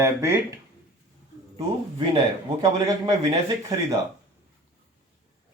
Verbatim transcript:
debit to विनय, वो क्या बोलेगा कि मैं विनय से खरीदा,